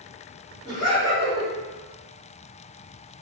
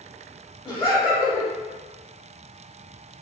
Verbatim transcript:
(no speech)